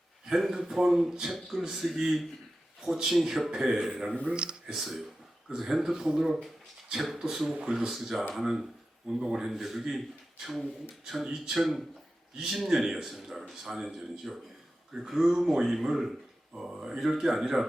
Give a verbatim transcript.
핸드폰 책글쓰기 코칭협회라는 걸 했어요. 그래서 핸드폰으로 책도 쓰고 글도 쓰자 하는 운동을 했는데 그게 이천이십 년이었습니다. 사 년 전이죠. 그 모임을 어, 이럴 게 아니라